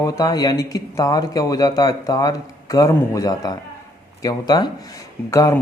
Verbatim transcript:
होता है, यानी कि तार क्या हो जाता है, तार गर्म हो जाता है। क्या होता है, गर्म